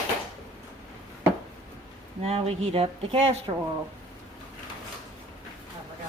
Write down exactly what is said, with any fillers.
Now we heat up the castor oil.